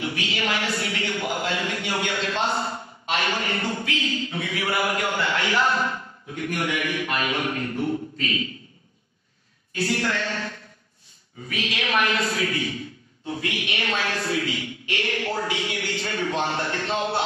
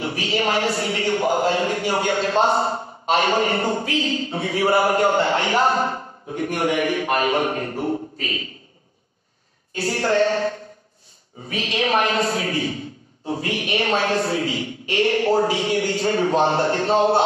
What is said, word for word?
तो V A minus V B की value कितनी होगी अपने पास I वन इंटू P, क्योंकि V बराबर क्या होता है I ना, तो कितनी हो जाएगी I वन इंटू P। इसी तरह V A minus V D, तो V A minus V D, A और D के बीच में विभवांतर कितना होगा